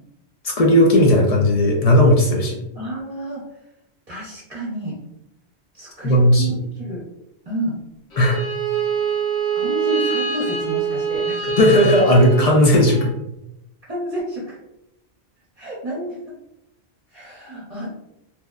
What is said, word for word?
作り置きみたいな感じで長持ちするし。ああ、確かに。作り置きもできる。うん。豚汁最強説もしかして。ある完全食。完全食。なんで、あ、